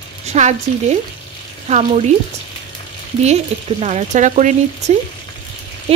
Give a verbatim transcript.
সাজিরে সামরিচ দিয়ে একটু নাড়াচাড়া করে নিচ্ছি।